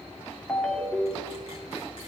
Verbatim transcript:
(no speech)